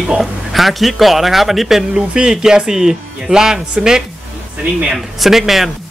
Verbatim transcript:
ฮาคิเกาะนะครับอันนี้เป็นลูฟี่เกียร์สี่ล่างสเน็กสเน็กแมนสเน็กแมน